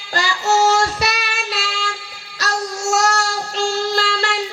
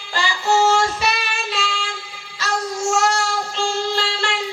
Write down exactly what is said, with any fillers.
وأوصانا اللهم من